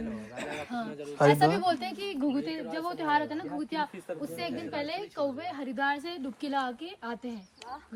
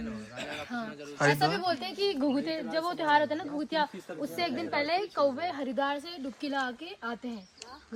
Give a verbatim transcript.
ऐसा भी बोलते हैं कि घुघुती जब वो त्योहार होता है ना घुघुतिया, उससे एक दिन पहले कौवे हरिद्वार से डुबकी लगा के आते हैं।